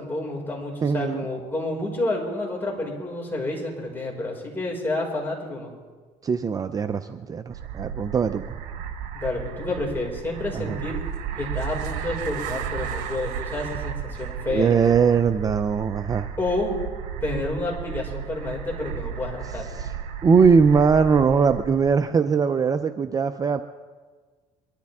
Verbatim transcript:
Tampoco me gusta mucho, o sea, Mm, como, como mucho alguna que otra película uno se ve y se entretiene, pero así que sea fanático, no. sí, sí, bueno, tienes razón, tienes razón. A ver, pregúntame tú, pues. Dale, ¿tú qué prefieres? Siempre Ajá. sentir que estás a punto de estornudar, pero no puedes, tú sabes esa sensación fea. Mierda, no, ajá. O tener una aplicación permanente, pero que no puedas rascar. Uy, mano, no, la primera, si la primera se escuchaba fea,